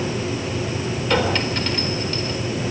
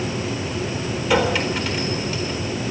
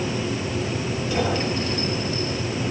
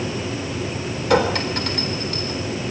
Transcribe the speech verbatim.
(no speech)